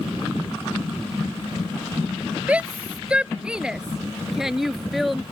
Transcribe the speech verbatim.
Mister Penis, can you film